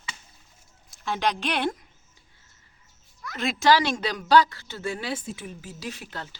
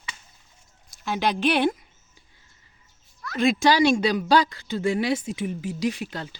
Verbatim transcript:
And again, returning them back to the nest, it will be difficult